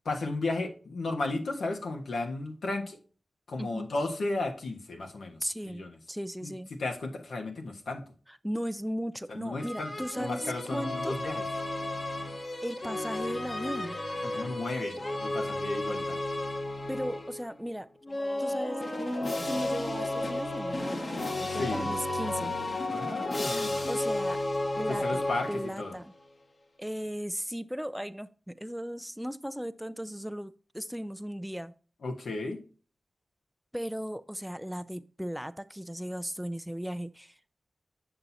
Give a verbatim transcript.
para hacer un viaje normalito, ¿sabes? Como en plan tranqui, como Ujú. doce a quince más o menos Sí, millones. sí, sí, sí. Si te das cuenta, realmente no es tanto. O No es mucho. sea, no No, es mira, ¿tú tanto. Lo más sabes caro son cuánto? los viajes. El pasaje del avión. Son como nueve el pasaje de ida y vuelta. Pero, o sea, mira, tú sabes mm, que me llevó a Estados Unidos o no, fue para Sí. mis quince. O sea, Fuiste la a los de parques y todo. plata. Eh, sí, pero, ay, no, eso es- nos pasó de todo, entonces solo estuvimos un día. Ok. Pero, o sea, la de plata que ella se gastó en ese viaje.